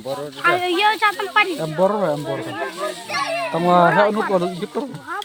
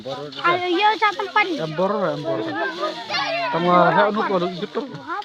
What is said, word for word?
Baru ada. Iya, capan pan. Embor, embor. Tengah saya anu kalau gitu.